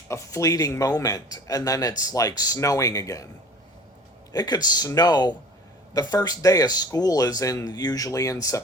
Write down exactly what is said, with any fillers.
a fleeting moment and then it's like snowing again. It could snow. The first day of school is in usually in September.